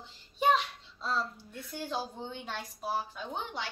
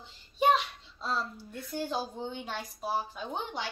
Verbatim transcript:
yeah, um, this is a really nice box. I really like